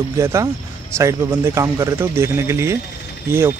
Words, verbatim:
रुक गया था, साइड पे बंदे काम कर रहे थे वो देखने के लिए। ये